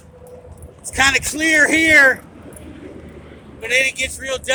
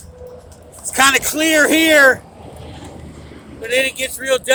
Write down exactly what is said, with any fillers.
It's kind of clear here, but then it gets real dark.